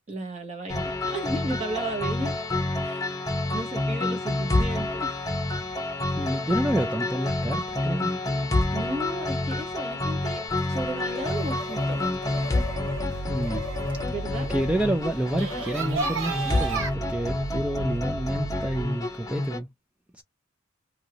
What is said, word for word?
La la vaina. Yo te hablaba de ella. No se pide lo suficiente. Y yo no lo veo tanto en las cartas, creo. No, es que eso, la gente sobrevalora los Mm. Es ¿verdad? que yo creo que los, ba- los bares quieren vender más caro, porque es puro limón, menta y copete.